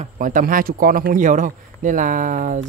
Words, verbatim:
khoảng tầm hai chục con nó không nhiều đâu, nên là